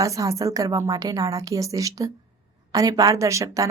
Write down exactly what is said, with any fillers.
વિશ્વાસ હાંસલ કરવા માટે નાણાકીય શિસ્ત અને પારદર્શકતાના